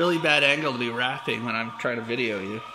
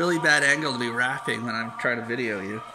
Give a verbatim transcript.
Really bad angle to be rapping when I'm trying to video you.